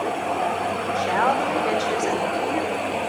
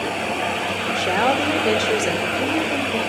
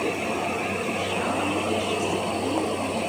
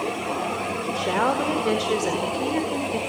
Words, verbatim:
Shall the adventures of